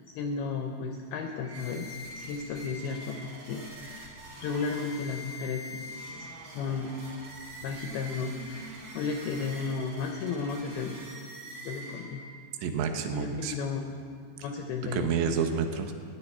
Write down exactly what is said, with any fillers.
siendo pues alta, ¿sabes? Sí, esto sí es cierto, porque regularmente las mujeres son bajitas, ¿no? Oye, que de uno máximo uno setenta, yo le conté. Sí, máximo, Yo máximo. mido uno Tú setenta que y dos mides dos metros.